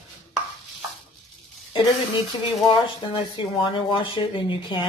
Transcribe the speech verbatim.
It doesn't need to be washed unless you want to wash it, then you can.